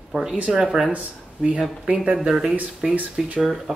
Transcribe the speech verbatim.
For easy reference, we have painted the raised face feature of